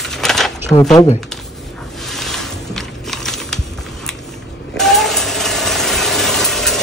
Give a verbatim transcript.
Try Bobby.